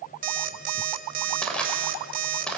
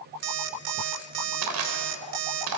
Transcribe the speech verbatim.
(no speech)